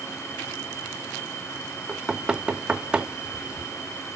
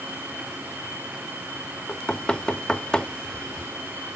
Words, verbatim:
(no speech)